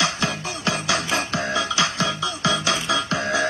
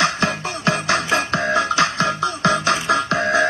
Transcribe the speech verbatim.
(no speech)